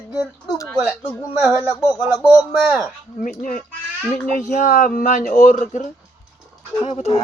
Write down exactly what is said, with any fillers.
Dug wala dug meh wala bo kala bom meh. Miknya miknya siapa orang kira? Hai betul.